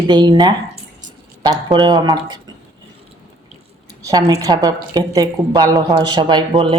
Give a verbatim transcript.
দেই না, তারপরেও আমার স্বামী খাবার খেতে খুব ভালো হয় সবাই বলে।